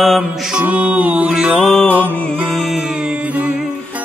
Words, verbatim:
شور یا